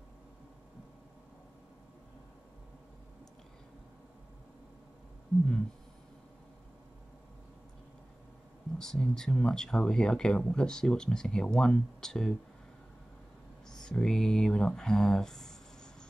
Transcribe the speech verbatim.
Hmm. Not seeing too much over here. Okay, well, let's see what's missing here. One, two, three. We don't have